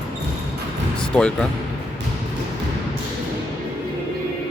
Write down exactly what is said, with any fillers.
Стойка.